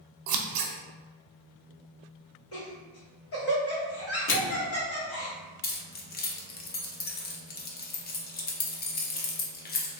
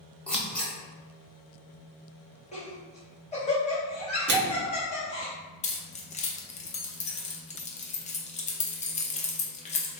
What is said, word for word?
(no speech)